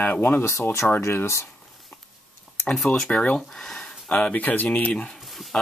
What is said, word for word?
Uh, one of the soul charges and Foolish Burial, uh, because you need